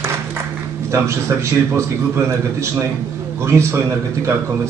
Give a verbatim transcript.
Witam przedstawicieli Polskiej Grupy Energetycznej Górnictwo i Energetyka Konwencjonalna.